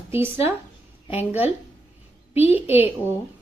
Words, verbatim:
तीसरा angle P A O